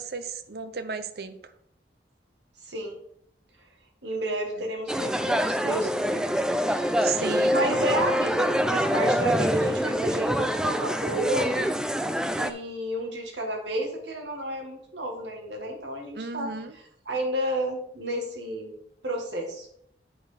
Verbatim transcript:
vocês vão ter mais tempo. Sim. Em breve teremos... Sim. E um dia de cada vez, querendo ou não, é muito novo, né, ainda, né? Então a gente uhum. tá ainda nesse processo.